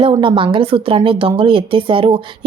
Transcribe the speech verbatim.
ఉన్న మంగళసూత్రాన్ని దొంగలు ఎత్తేశారు.